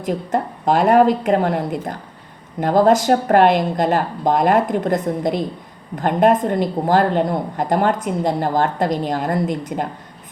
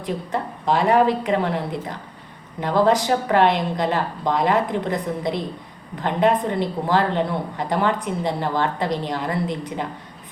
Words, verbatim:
యుక్త బాలావిక్రమనందిత నవవర్షప్రాయం గల బాలా త్రిపుర సుందరి భండాసురుని కుమారులను హతమార్చిందన్న వార్త విని ఆనందించిన